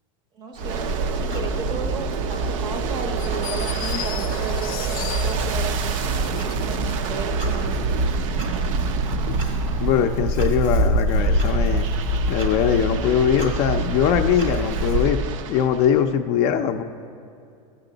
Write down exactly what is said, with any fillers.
No, sí. Si quieres, yo te voy a visitar tu casa y te llevo a la finca, te muestro todo lo que nosotros hacemos aquí en todo el campo. Bueno, es que en serio la, la cabeza me, me duele, yo no puedo ir, o sea, yo a la clínica no puedo ir. Y como te digo, si pudiera, tampoco.